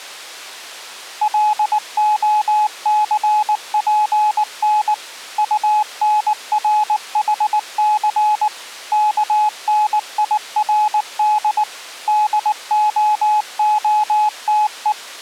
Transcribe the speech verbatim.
(no speech)